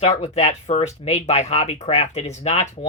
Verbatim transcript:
start with that first. Made by Hobbycraft. It is not one